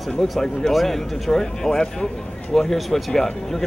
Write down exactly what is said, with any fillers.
It looks like we're going to oh, see yeah. you in Detroit. Oh, absolutely. Well, here's what you got. You're